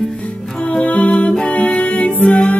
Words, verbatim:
(no speech)